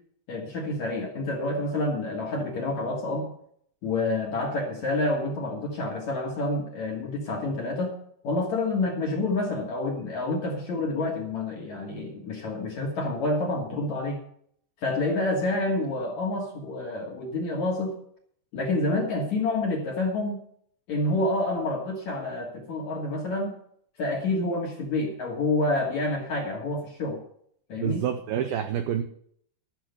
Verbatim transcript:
آه، بشكل سريع. انت دلوقتي مثلا لو حد بيكلمك على الواتساب وبعت لك رساله وانت ما ردتش على الرساله مثلا آه، لمده ساعتين ثلاثه، ولنفترض انك مشغول مثلا، او او انت في الشغل دلوقتي، ما- يعني مش ه- مش هتفتح الموبايل طبعا وترد عليه، فهتلاقيه بقى زعل وقمص و- والدنيا باظت. لكن زمان كان في نوع من التفاهم، ان هو اه انا ما ردتش على تليفون الارض مثلا، فاكيد هو مش في البيت، او هو بيعمل حاجه، او هو في الشغل. فاهمني؟ بالظبط يا باشا، احنا كنا